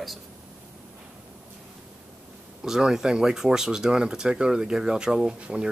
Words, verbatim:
Was there anything Wake Forest was doing in particular that gave y'all trouble when you